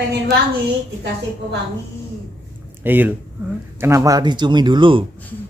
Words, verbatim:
Pengen wangi, dikasih pewangi. Eyul, hmm? Kenapa dicumi dulu?